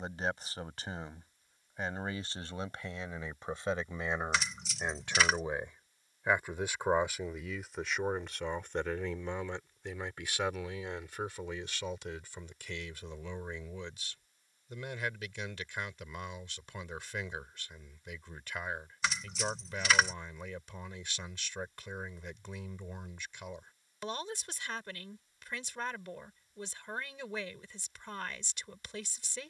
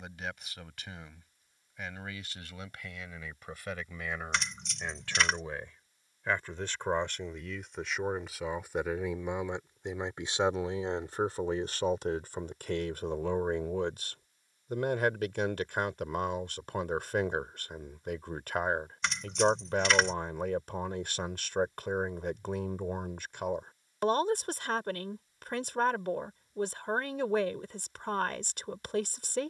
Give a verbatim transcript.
the depths of a tomb. Van raised his limp hand in a prophetic manner and turned away. After this crossing, the youth assured himself that at any moment they might be suddenly and fearfully assaulted from the caves of the lowering woods. The men had begun to count the miles upon their fingers, and they grew tired. A dark battle line lay upon a sun-struck clearing that gleamed orange color. While all this was happening, Prince Ratibor was hurrying away with his prize to a place of safety.